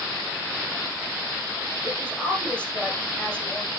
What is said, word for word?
It is obvious that, as an